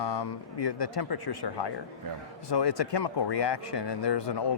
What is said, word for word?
um, you, the temperatures are higher. Yeah. So it's a chemical reaction, and there's an old